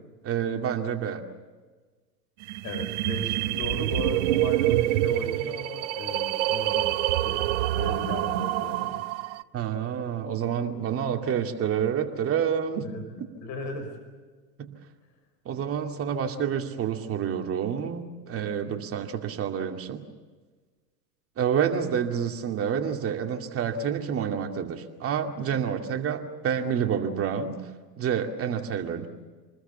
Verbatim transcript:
Ee, bence B. Evet, B şıkkı doğru. Bu arada Mobile Legends oynuyor. Ha, o zaman bana alkışlar. O zaman sana başka bir soru soruyorum. Ee, dur bir saniye, çok aşağılara inmişim. Wednesday dizisinde Wednesday Addams karakterini kim oynamaktadır? A. Jenna Ortega, B. Millie Bobby Brown, C. Anna Taylor